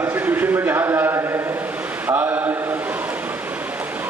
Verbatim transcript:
institution में जहाँ जा रहे हैं, आज